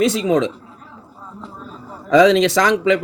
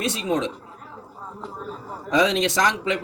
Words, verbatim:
music mode, அதாவது நீங்கள் song play